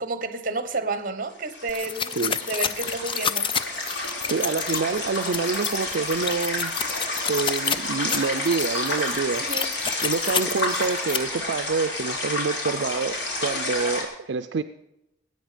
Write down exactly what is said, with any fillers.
como que te estén observando, ¿no? Que estén, sí. de ver qué estás haciendo. Sí, a la final, a la final uno como que eso no, eh, no olvida, uno lo olvida. Sí. Uno cae en cuenta de que eso pasa, de que uno está siendo observado cuando el script